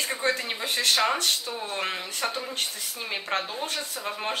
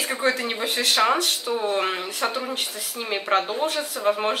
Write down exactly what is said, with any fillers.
Какой-то небольшой шанс, что сотрудничество с ними продолжится, возможно,